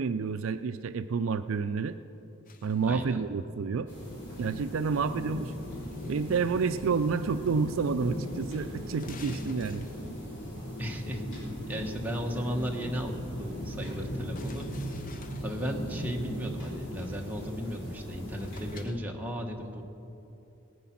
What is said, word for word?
diyor. Özellikle işte Apple marka ürünleri. Hani mahvediyor soruyor. Gerçekten de mahvediyormuş. Benim telefon eski olduğundan çok da umursamadım açıkçası. Çekip geçtim yani. Ya işte ben o zamanlar yeni aldım sayılır telefonu. Tabii ben şeyi bilmiyordum, hani lazer ne olduğunu bilmiyordum işte. İnternette görünce aa dedim bu